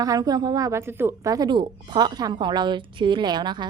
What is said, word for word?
นะคะเพื่อนเพราะว่าวัสดุวัสดุเพาะทำของเราชื้นแล้วนะคะ